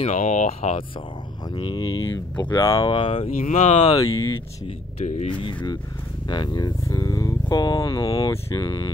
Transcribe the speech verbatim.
のはざまに僕らは今生きている。何すこの瞬